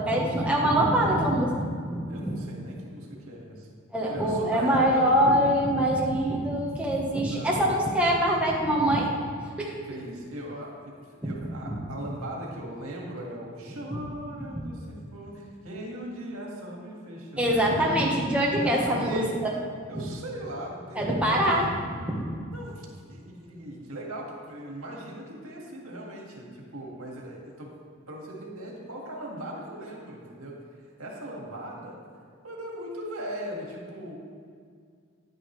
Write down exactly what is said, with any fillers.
É uma lambada essa música. Eu não sei nem que música que é essa. Ela é, o, é maior e mais lindo que existe. Essa música é mais velha que mamãe? Eu, eu, a, a lambada que eu lembro é o chorando se for, quem um dia só me fechou. Exatamente. De onde que é essa música? Eu sei lá. É do Pará. Não, e, que legal. Eu imagino que tenha sido realmente. Tipo, mas eu tô, pra você ter ideia de qual que é a lambada que eu lembro, entendeu? Essa lambada, ela é muito velha, tipo.